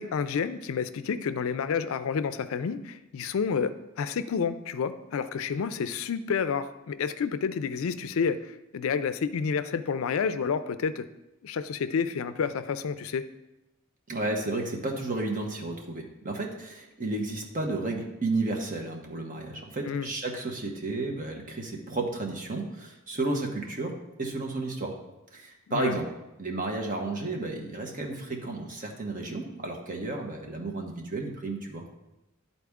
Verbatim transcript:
indien qui m'a expliqué que dans les mariages arrangés dans sa famille, ils sont, heu, assez courants, tu vois? Alors que chez moi, c'est super rare. Mais est-ce que peut-être il existe, tu sais, des règles assez universelles pour le mariage ou alors peut-être chaque société fait un peu à sa façon, tu sais? Ouais, c'est vrai que c'est pas toujours évident de s'y retrouver. Mais en fait, il n'existe pas de règle universelle hein, pour le mariage. En fait, Mmh, chaque société, bah, elle crée ses propres traditions selon sa culture et selon son histoire. Par ouais. exemple, les mariages arrangés, bah, ils restent quand même fréquents dans certaines régions, alors qu'ailleurs, bah, l'amour individuel, il prime, tu vois.